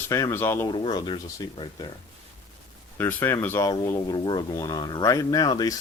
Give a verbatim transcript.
families all over the world. There's a seat right there. There's families all over the world going on. And right now, they